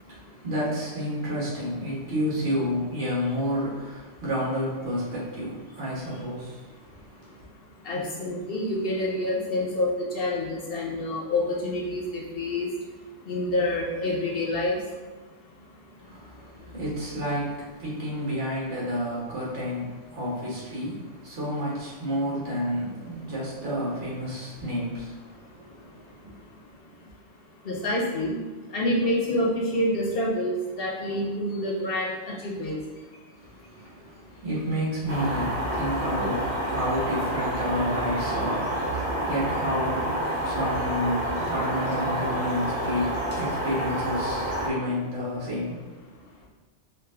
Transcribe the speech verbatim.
That's interesting. It gives you a more grounded perspective, I suppose. Absolutely, you get a real sense of the challenges and uh, opportunities they faced in their everyday lives. It's like peeking behind the curtain of history, so much more than just the famous names. Precisely, and it makes you appreciate the struggles that lead to the grand achievements. It makes me think about how different our lives are, yet how some fundamental human expe- experiences remain the same.